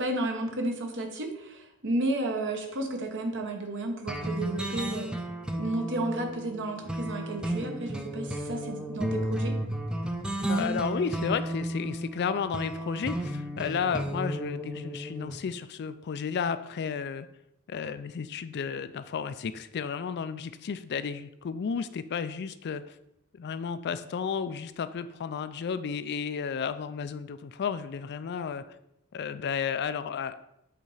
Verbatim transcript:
pas énormément de connaissances là-dessus, mais euh, je pense que tu as quand même pas mal de moyens de pouvoir te développer, euh, monter en grade peut-être dans l'entreprise dans laquelle tu es. Après, je sais pas si ça c'est dans tes projets. Alors oui, c'est vrai que c'est c'est- c'est clairement dans les projets. Euh, là, moi, je, dès que je me suis lancé sur ce projet-là après euh, euh, mes études euh, d'informatique, c'était vraiment dans l'objectif d'aller jusqu'au bout. C'était pas juste euh, vraiment passe-temps ou juste un peu prendre un job et, et, euh, avoir ma zone de confort. Je voulais vraiment euh, euh, ben, alors,